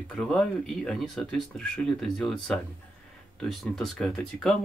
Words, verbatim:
прикрываю, и они, соответственно, решили это сделать сами. То есть не таскают эти камни.